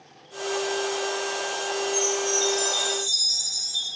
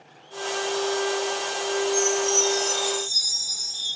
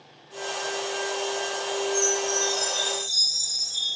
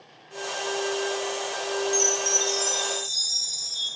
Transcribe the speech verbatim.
(no speech)